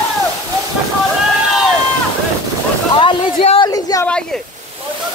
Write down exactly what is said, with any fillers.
आ लीजिए आ लीजिए अब आइए।